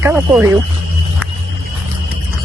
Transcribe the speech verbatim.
que ela correu.